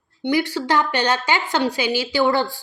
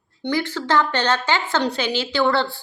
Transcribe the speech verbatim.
मीठसुद्धा आपल्याला त्याच चमच्याने तेवढंच